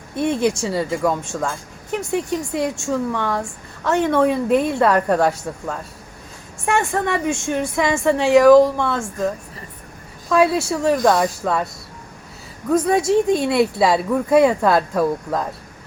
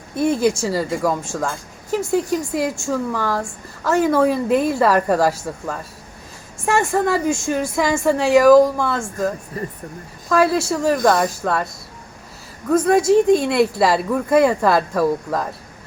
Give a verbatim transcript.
İyi geçinirdi komşular. Kimse kimseye çunmaz. Ayın oyun değildi arkadaşlıklar. Sen sana büşür, sen sana ya olmazdı. Paylaşılırdı aşlar. Guzlacıydı inekler, gurka yatar tavuklar.